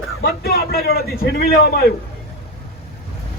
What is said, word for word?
બધું આપણા જોડેથી છીનવી લેવામાં આવ્યું.